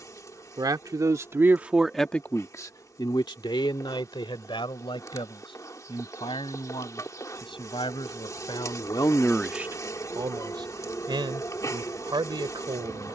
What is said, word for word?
For after those three or four epic weeks, in which day and night they had battled like devils, in fire and water, the survivors were found well nourished, almost, and with hardly a cold